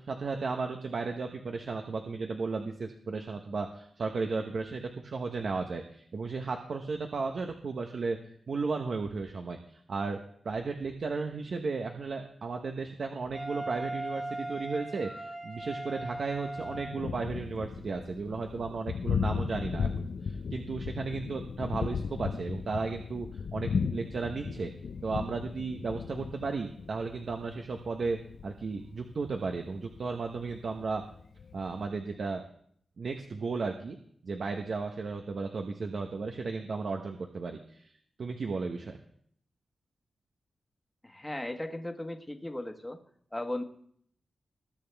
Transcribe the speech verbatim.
সাথে, সাথে আমার হচ্ছে বাইরে যাওয়া প্রিপারেশন অথবা তুমি যেটা বললা বিসিএস প্রিপারেশন অথবা সরকারি জবের প্রিপারেশন এটা খুব সহজে নেওয়া যায়। এবং সেই হাত খরচটা যেটা পাওয়া যায় ওটা খুব আসলে মূল্যবান হয়ে ওঠে ওই সময়। আর প্রাইভেট লেকচারার হিসেবে আসলে আমাদের দেশে তো এখন অনেকগুলো প্রাইভেট ইউনিভার্সিটি তৈরি হয়েছে। বিশেষ করে ঢাকায় হচ্ছে অনেকগুলো প্রাইভেট ইউনিভার্সিটি আছে যেগুলো হয়তোবা আমরা অনেকগুলো নামও জানি না এখন। কিন্তু সেখানে কিন্তু একটা ভালো স্কোপ আছে এবং তারা কিন্তু অনেক লেকচারার নিচ্ছে। তো আমরা যদি ব্যবস্থা করতে পারি তাহলে কিন্তু আমরা সেসব পদে আর কি যুক্ত হতে পারি এবং যুক্ত হওয়ার মাধ্যমে কিন্তু আমরা আহ, আমাদের যেটা নেক্সট গোল আর কি যে বাইরে যাওয়া সেটা হতে পারে অথবা বিসিএস দেওয়া হতে পারে সেটা কিন্তু আমরা অর্জন করতে পারি। তুমি কি বলো এই বিষয়ে? হ্যাঁ, এটা কিন্তু তুমি ঠিকই বলেছো আহ, বন্ধু।